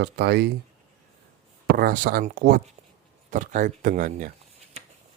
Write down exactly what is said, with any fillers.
sertai perasaan kuat terkait dengannya.